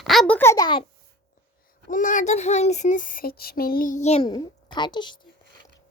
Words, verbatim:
Ha, bu kadar. Bunlardan hangisini seçmeliyim? Kardeşlerim.